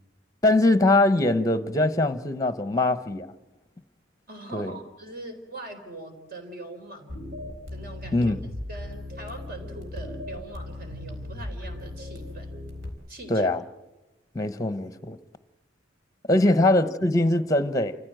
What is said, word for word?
但是他演的比较像是那种 mafia。对。哦，就是外国的流氓的那种感觉，嗯，跟台湾本土的流氓可能有不太一样的气氛、气场。对啊，没错没错，而且他的刺青是真的诶。